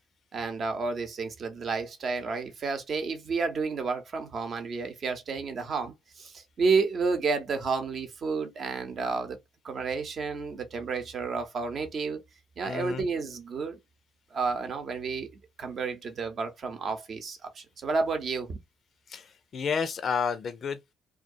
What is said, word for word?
and uh, all these things like the lifestyle, right? If we are stay if we are doing the work from home, and we are, if we are staying in the home, we will get the homely food, and uh, the accommodation, the temperature of our native, yeah, Mm-hmm. everything is good, uh, you know, when we compare it to the work from office option. So what about you? Yes, uh, the good